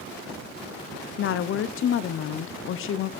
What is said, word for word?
Not a word to Mother, mind, or she won't